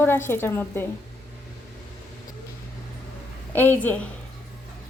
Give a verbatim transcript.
ওরা সেটার মধ্যে এই যে